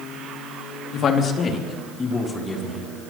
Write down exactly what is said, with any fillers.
If I mistake, he will forgive me.